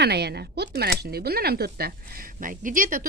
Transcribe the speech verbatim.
mana yana xuddi mana shunday. Bundan ham to'rtta. Mayk, где-то